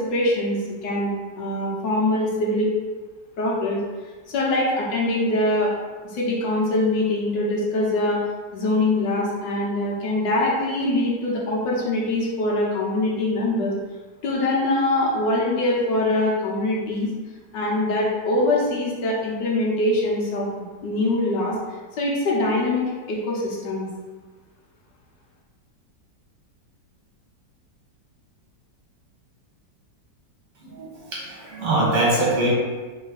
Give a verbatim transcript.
participations can uh, formal civic progress. So, like attending the city council meeting to discuss uh, zoning laws and uh, can directly lead to the opportunities for uh, community members to then uh, volunteer for uh, communities and that oversees the implementations of new laws. So, it's a dynamic ecosystems. Ah, that's a great